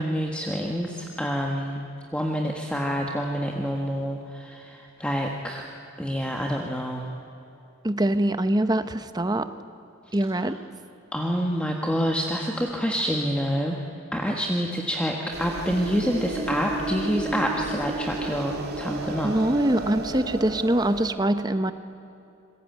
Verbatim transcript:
mood swings. Um, one minute sad, one minute normal. Like, yeah, I don't know. Gurney, are you about to start your reds? Oh my gosh, that's a good question, you know. I actually need to check. I've been using this app. Do you use apps to like track your time of the month? No, I'm so traditional. I'll just write it in my